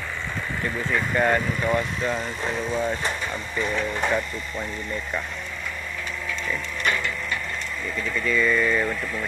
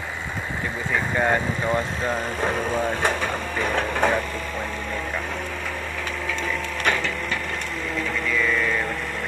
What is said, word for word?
Kita bersihkan kawasan seluas hampir satu perpuluhan lima ekar. Okay. Kerja-kerja untuk